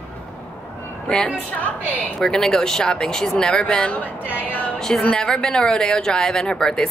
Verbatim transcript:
We're gonna go shopping. We're gonna go shopping. She's never been. Rodeo she's Drive. never been to Rodeo Drive, and her birthday's